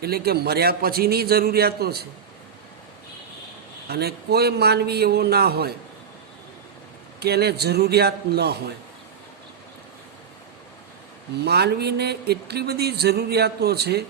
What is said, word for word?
એટલે કે મર્યા પછીની જરૂરિયાતો છે. અને કોઈ માનવી એવો ના હોય કે એને જરૂરિયાત ન હોય. માનવીને એટલી બધી જરૂરિયાતો છે